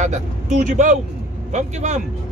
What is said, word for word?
Tudo de bom, vamos que vamos.